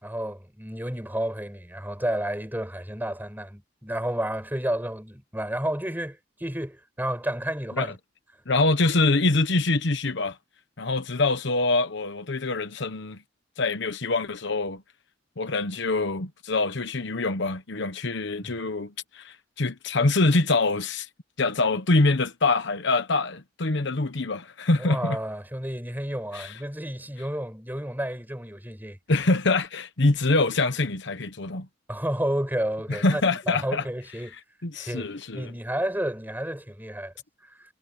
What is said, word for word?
然后嗯有女朋友陪你，然后再来一顿海鲜大餐，那然后晚上睡觉之后晚，然后继续继续，然后展开你的幻想。然然后就是一直继续继续吧，然后直到说我我对这个人生再也没有希望的时候，我可能就不知道就去游泳吧，游泳去就就尝试去找找找对面的大海啊大对面的陆地吧。哇，兄弟，你很勇啊！你对自己游泳游泳耐力这么有信心。你只有相信你才可以做到。OK OK，那 OK 行行，你是是，你还是你还是挺厉害的。